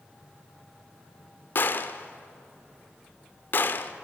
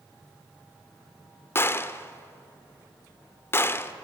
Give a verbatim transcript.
(no speech)